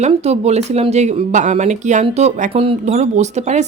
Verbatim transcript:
তো বলেছিলাম যে মানে কিয়ান তো এখন ধরো বসতে পারে